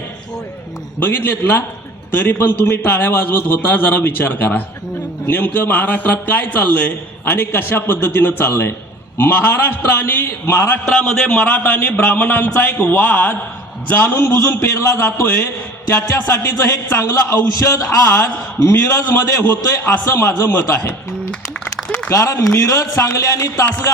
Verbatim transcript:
बघितलेत ना, तरी पण तुम्ही टाळ्या वाजवत होता. जरा विचार करा नेमकं महाराष्ट्रात काय चाललंय आणि कशा पद्धतीनं चाललंय. महाराष्ट्र आणि महाराष्ट्रामध्ये मराठा आणि ब्राह्मणांचा एक वाद जाणून बुजून पेरला जातोय. त्याच्यासाठीचं हे चांगलं औषध आज मिरजमध्ये होतंय असं माझं मत आहे. कारण मिरज, सांगली आणि तासगाव